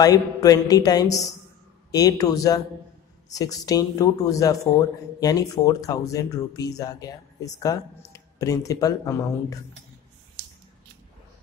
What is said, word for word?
Five twenty times A to ज़ा sixteen, to to ज़ा four, यानी फोर थाउजेंड रुपीज़ आ गया इसका प्रिंसिपल अमाउंट।